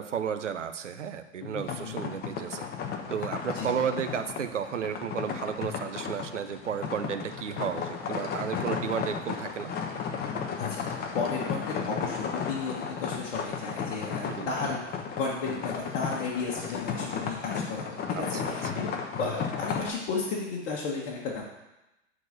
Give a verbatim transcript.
Follower যারা আছে, হ্যাঁ? বিভিন্ন সোশ্যাল মিডিয়া পেজ আছে। তো আপনার ফলোয়ারদের কাছ থেকে কখন এরকম কোনো ভালো কোনো সাজেশন আসে না যে পরের কনটেন্টটা কী হবে, কিংবা তাদের কোনো ডিমান্ড এরকম থাকে না? আচ্ছা, পরের কনটেন্ট অবশ্যই প্রতিনিয়ত কিন্তু আসলে সবাই চায় যে তার কনটেন্টটা বা তার আইডিয়াসটা যেন আসলে কাজ করে। ঠিক আছে? বা পারিপার্শ্বিক পরিস্থিতি কিন্তু আসলে এখানে একটা